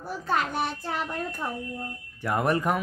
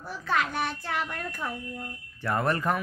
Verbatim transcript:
काला चावल खाऊंगा। चावल खाऊं